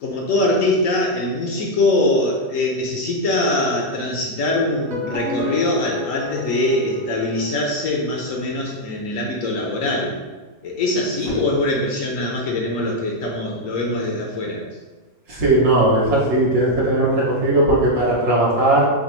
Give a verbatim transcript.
Como todo artista, el músico eh, necesita transitar un recorrido a- antes de estabilizarse más o menos en el ámbito laboral. ¿E- ¿Es así o es una impresión nada más que tenemos los que estamos, lo vemos desde afuera? Sí, no, es así, tienes que tener un recorrido porque para trabajar